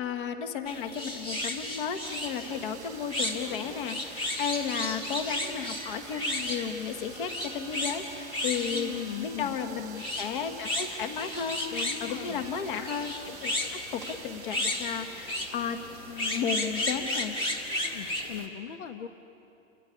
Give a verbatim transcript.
à, nó sẽ mang lại cho mình nguồn cảm hứng mới, như là thay đổi cái môi trường để vẽ nè, hay là cố gắng mà học hỏi thêm nhiều nghệ sĩ khác trên thế giới, thì biết đâu là mình sẽ cảm thấy thoải mái hơn và cũng như là mới lạ hơn để khắc phục cái tình trạng uh, uh, buồn chán này. Thì mình cũng rất là vui.